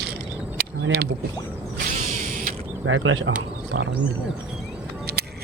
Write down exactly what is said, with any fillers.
Ano yan, bukok. Dahil clash, ah, parang